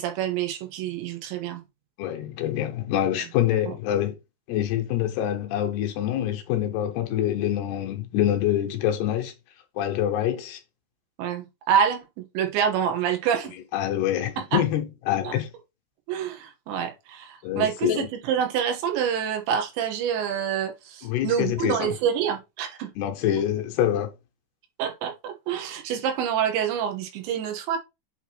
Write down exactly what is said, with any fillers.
s'appelle, mais je trouve qu'il il joue très bien. Oui, très bien. Non, je connais, euh, et j'ai tendance à, à oublier son nom, mais je connais par contre le, le nom, le nom de- du personnage, Walter White. Ouais. Al, le père dans Malcolm. Ah ouais. Ah, Ouais. euh, Bah écoute, c'est... c'était très intéressant de partager euh, Oui, nos très goûts dans les intéressant. séries, hein. Donc c'est, ça va. J'espère qu'on aura l'occasion d'en rediscuter une autre fois.